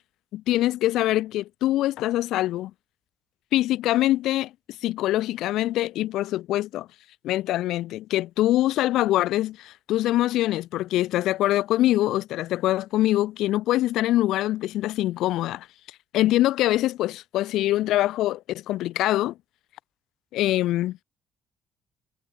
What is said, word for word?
tienes que saber que tú estás a salvo físicamente, psicológicamente y, por supuesto, mentalmente. Que tú salvaguardes tus emociones, porque estás de acuerdo conmigo o estarás de acuerdo conmigo que no puedes estar en un lugar donde te sientas incómoda. Entiendo que a veces, pues, conseguir un trabajo es complicado. em,